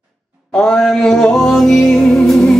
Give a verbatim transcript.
I'm longing